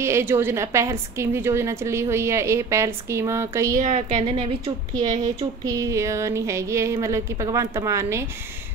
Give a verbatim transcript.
ਇਹ ਯੋਜਨਾ ਪਹਿਲ ਸਕੀਮ ਦੀ ਯੋਜਨਾ ਚੱਲੀ ਹੋਈ ਹੈ। ਇਹ ਪਹਿਲ ਸਕੀਮ ਕਈ ਕਹਿੰਦੇ ਨੇ ਵੀ ਝੂਠੀ ਹੈ, ਇਹ ਝੂਠੀ ਨਹੀਂ ਹੈਗੀ। ਇਹ ਮਤਲਬ ਕਿ ਭਗਵੰਤ ਮਾਨ ਨੇ